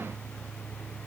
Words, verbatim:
(no speech)